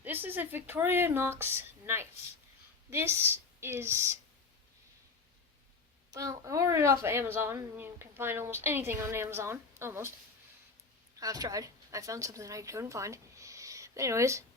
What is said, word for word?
This is a Victorinox knife. This is, well, I ordered it off of Amazon. You can find almost anything on Amazon. Almost. I've tried. I found something I couldn't find. But anyways,